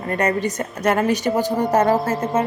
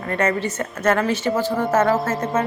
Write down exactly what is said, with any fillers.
মানে ডায়াবেটিস যারা মিষ্টি পছন্দ তারাও খাইতে পারে।